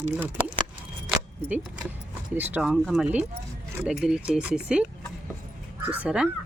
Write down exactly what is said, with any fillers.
అందులోకి ఇది ఇది స్ట్రాంగ్గా మళ్ళీ దగ్గరికి చేసేసి చూసారా